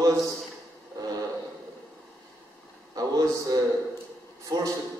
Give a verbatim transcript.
was uh, I was uh, forced